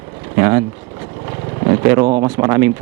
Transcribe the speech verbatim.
Yan. Pero mas maraming